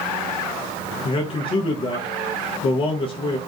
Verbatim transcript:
We have concluded that the longest way